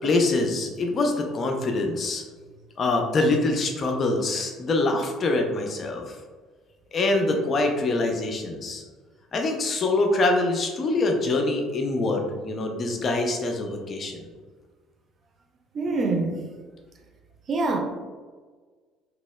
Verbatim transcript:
places, it was the confidence, uh, the little struggles, the laughter at myself, and the quiet realizations. I think solo travel is truly a journey inward, you know, disguised as a vacation. Hmm. Yeah.